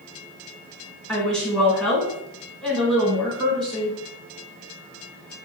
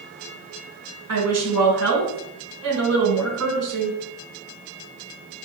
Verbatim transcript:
I wish you all health and a little more courtesy.